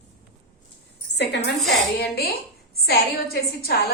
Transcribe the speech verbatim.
Second one sari అండి. శారీ వచ్చేసి చాలా